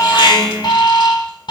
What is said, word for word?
(no speech)